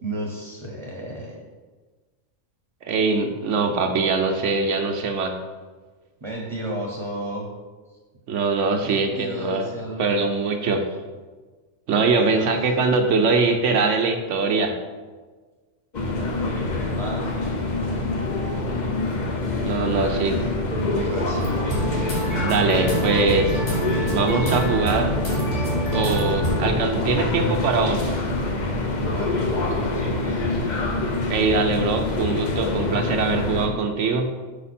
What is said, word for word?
No sé. Ey, no, papi, ya no sé, ya no sé más. Mentiroso. No, no, sí, es que no me Mentiroso. acuerdo mucho. No, yo pensaba que cuando tú lo dijiste era de la historia. Ah, No, no, sí. pues. Dale, pues vamos a jugar. O alcan- ¿Tienes tiempo para otro? Ey, dale, bro. Fue un gusto, fue un placer haber jugado contigo.